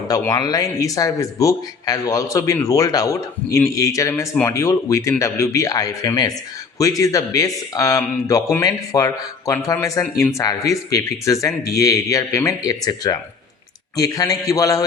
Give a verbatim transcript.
The online e-service book has also been rolled out in H R M S module within W B I F M S, which is the base um, document for confirmation in service, pay fixation, D A, arrear payment, et cetera. এখানে কি বলা